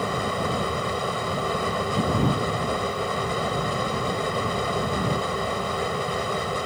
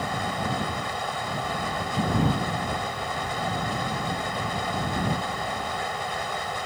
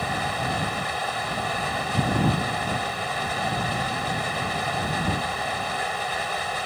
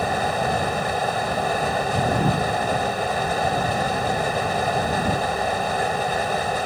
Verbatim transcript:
(no speech)